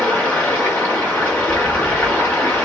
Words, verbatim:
(no speech)